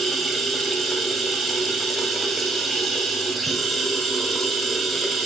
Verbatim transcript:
(no speech)